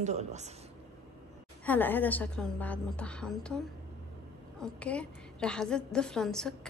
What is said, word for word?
ندوق الوصف. هلا هذا شكلهم بعد ما طحنتهم. اوكي راح اضيف لهم سكر